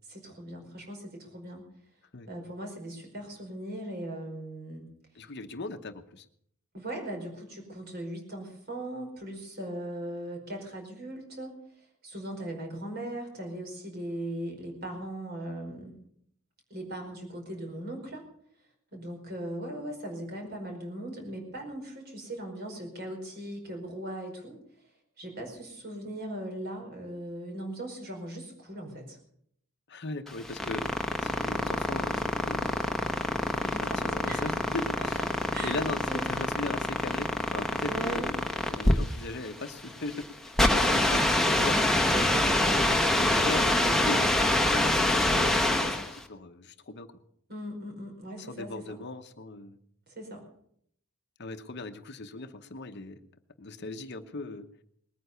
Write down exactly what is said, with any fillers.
C'est trop bien, franchement, c'était trop bien. Ouais. Heu, pour moi, c'est des super souvenirs et hem Du coup, il y avait du monde à table, en plus? Ouais, bah, du coup, tu comptes, heu, huit enfants plus, heu, quatre adultes. Souvent, tu avais ma grand-mère, tu avais aussi les les parents, hem, les parents du côté de mon oncle. Donc heu, ouais, ouais, ouais, ça faisait quand même pas mal de monde, mais pas non plus, tu sais, l'ambiance chaotique, brouhaha et tout. J'ai pas ce souvenir, heu, là, heu, une ambiance genre juste cool, en fait. Ah ouais, d'accord, oui, parce que si tu as des enfants, bah, ça peut ça peut partir dans des et là, dans dans tes souvenirs assez cadrés, alors peut-être que Ouais. les gens plus âgés n'avaient pas ce genre, heu, juste trop bien, quoi. Mmh, mmh mh. Ouais, c'est Sans ça, c'est ça. débordement, sans, heu C'est ça. Ah ouais, trop bien et du coup, ce souvenir, forcément, il est nostalgique un peu, heu